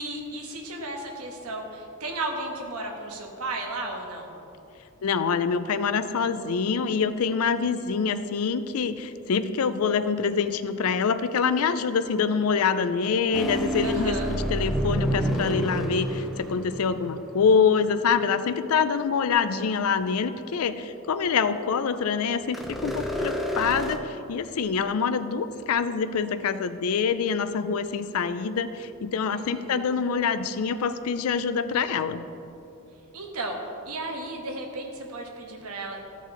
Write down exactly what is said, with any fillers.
E, e se tiver essa questão, tem alguém que mora com o seu pai lá ou não? Não, olha, meu pai mora sozinho e eu tenho uma vizinha, assim, que sempre que eu vou levo um presentinho pra ela, porque ela me ajuda, assim, dando uma olhada nele. Às vezes ele não responde telefone, eu peço pra ela ir lá ver se aconteceu alguma coisa, sabe? Ela sempre tá dando uma olhadinha lá nele, porque como ele é alcoólatra, né, eu sempre fico um pouco preocupada. E assim, ela mora duas casas depois da casa dele, e a nossa rua é sem saída, então ela sempre tá dando uma olhadinha, eu posso pedir ajuda pra ela. Então, e aí, de repente, você pode pedir pra ela